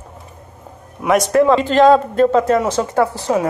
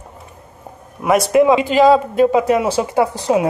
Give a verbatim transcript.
Mas pelo apito já deu para ter a noção que tá funcionando.